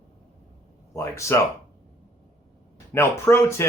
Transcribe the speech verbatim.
like so. Now, pro tip,